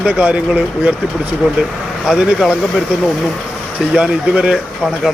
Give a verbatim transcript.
കാര്യങ്ങൾ ഉയർത്തിപ്പിടിച്ചുകൊണ്ട് അതിന് കളങ്കം വരുത്തുന്ന ഒന്നും ചെയ്യാൻ ഇതുവരെ പണ